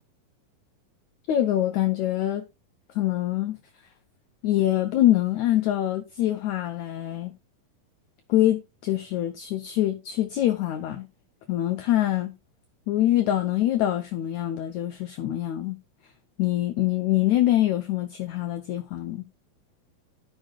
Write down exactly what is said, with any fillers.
这个我感觉可能也不能按照计划来规，就是去去去计划吧，可能看如遇到能遇到什么样的就是什么样的。你你你那边有什么其他的计划吗？